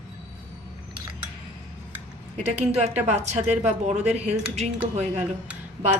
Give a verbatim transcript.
এটা কিন্তু একটা বাচ্চাদের বা বড়দের হেলথ ড্রিঙ্কও হয়ে গেল।